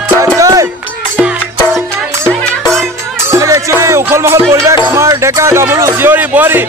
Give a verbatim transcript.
actually উখল মাখল পৰিৱেশ আমাৰ ডেকা গাভৰু জীয়ৰী বোৱাৰী